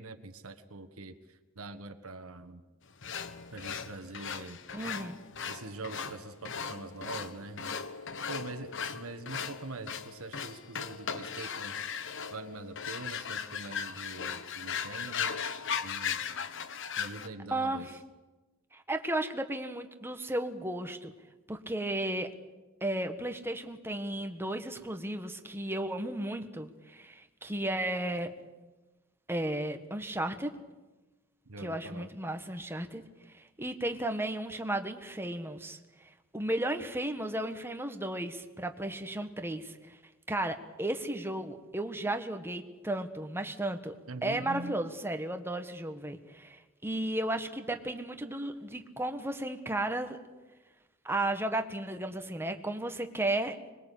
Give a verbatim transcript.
né? Pensar, tipo, que dá agora pra, pra gente trazer uhum. esses jogos para essas plataformas novas, né? Pô, mas, mas me conta mais, você acha que os exclusivos do PlayStation vale mais a pena? Você acha que é mais de Nintendo? Me ajuda aí, me dá uma vez. É porque eu acho que depende muito do seu gosto, porque é, o PlayStation tem dois exclusivos que eu amo muito, que é, é Uncharted, que eu acho muito massa, Uncharted, e tem também um chamado Infamous. O melhor Infamous é o Infamous dois para PlayStation três. Cara, esse jogo eu já joguei tanto, mas tanto. Uhum. É maravilhoso, sério, eu adoro esse jogo, velho. E eu acho que depende muito do, de como você encara a jogatina, digamos assim, né? Como você quer